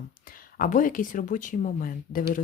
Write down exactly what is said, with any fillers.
або якийсь робочий момент, де ви